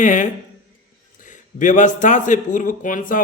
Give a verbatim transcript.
व्यवस्था से पूर्व कौन सा